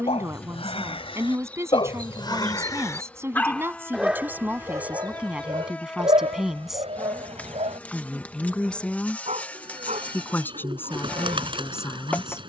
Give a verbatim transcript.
window at one side, and he was busy trying to warm his hands, so he did not see the two small faces looking at him through the frosty panes. "Are you angry, Sarah?" he questioned sadly after a silence.